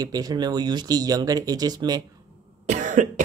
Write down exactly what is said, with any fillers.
patient में वो usually younger edges में